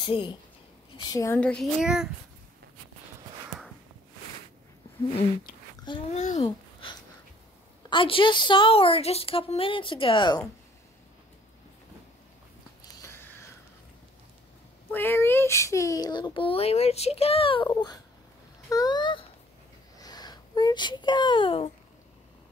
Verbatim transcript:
See, see under here? Hmm. I don't know. I just saw her just a couple minutes ago. Where is she, little boy? Where'd she go? Huh? Where'd she go?